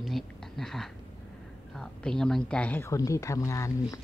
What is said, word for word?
นี่นะคะก็เป็นกำลังใจให้คนที่ทำงาน